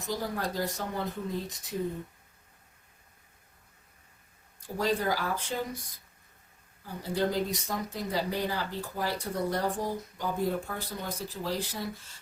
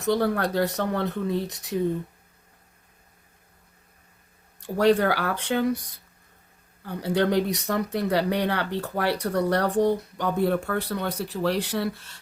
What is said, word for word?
feeling like there's someone who needs to weigh their options. Um, and there may be something that may not be quite to the level, albeit a person or a situation,